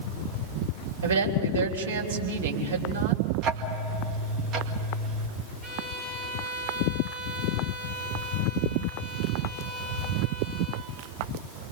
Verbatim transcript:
Evidently, their chance meeting had not...